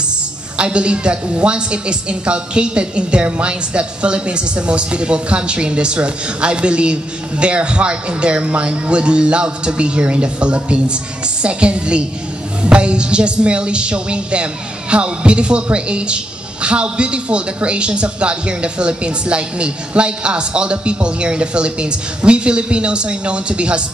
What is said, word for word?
I believe that once it is inculcated in their minds that Philippines is the most beautiful country in this world, I believe their heart and their mind would love to be here in the Philippines. Secondly, by just merely showing them how beautiful creation, how beautiful the creations of God here in the Philippines, like me, like us, all the people here in the Philippines. We Filipinos are known to be hospitable.